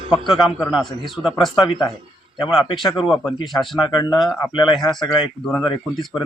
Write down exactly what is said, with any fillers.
पक्कं काम करणं असेल हे सुद्धा प्रस्तावित आहे. त्यामुळे अपेक्षा करू आपण की शासनाकडनं आपल्याला ह्या सगळ्या एक दोन हजार एकोणतीस पर्यंत